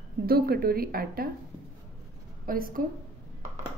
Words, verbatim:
दो कटोरी आटा और इसको